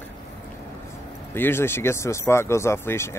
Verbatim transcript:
But usually she gets to a spot, goes off leash, and